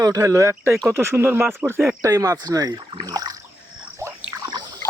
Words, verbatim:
উঠাইলো একটাই, কত সুন্দর মাছ পড়ছে, একটাই মাছ নাই।